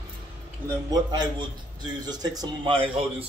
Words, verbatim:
And then what I would do is just take some of my holding